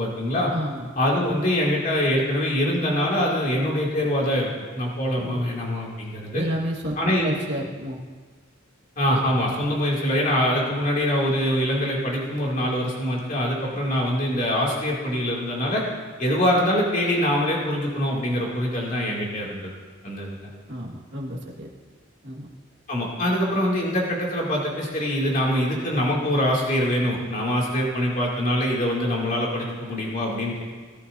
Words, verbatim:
ஓகேங்களா? அது வந்து என்கிட்ட ஏற்கனவே இருந்தனால, அது என்னுடைய தேர்வா தான் இருக்கும். நான் போலாமா, வேணாமா அப்படிங்கிறது. எல்லாமே சொந்த ஆனா முயற்சியா இருக்குமோ? ஆ ஆமா. சொந்த முயற்சியில. ஏன்னா, அதுக்கு முன்னாடி நான் ஒரு இளங்கலை படிக்கும் ஒரு நாலு வருஷமாச்சு. அதுக்கப்புறம் நான் வந்து இந்த ஆசிரியர் பணியில இருந்தனால, எதுவா இருந்தாலும் தேடி நாமளே புரிஞ்சுக்கணும் அப்படிங்கிற புரிதல் தான் என்கிட்ட இருந்தது. அந்த இதுல. ஆமா. ரொம்ப சரியா. ஆமா. ஆமா. அதுக்கப்புறம் வந்து இந்த கட்டத்தில பார்த்துட்டு, சரி இது நாம இதுக்கு நமக்கு ஒரு ஆசிரியர் வேணும். நாம ஆசிரியர் பணி பார்த்தனால, இத வந்து நம்மளால படிச்சுக்க முடியுமா அப்படின்னு